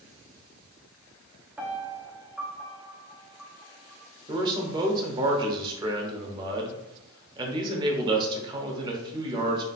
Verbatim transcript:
There were some boats and barges astrand in the mud, and these enabled us to come within a few yards